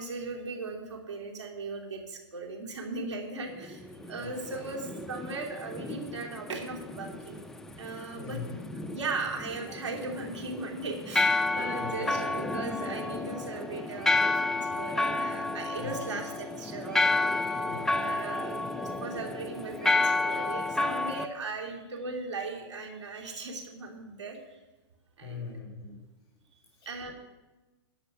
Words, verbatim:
message would be going for parents and we would get scolding, something like that. Uh, so somewhere uh, we need that option of bunking. Uh, but yeah, I have tried bunking one day. Uh, just because I need to celebrate uh, my friend's birthday. Uh, it was last semester. Uh, for celebrating my friend's birthday. Somewhere I told lie and I just bunked there. And uh,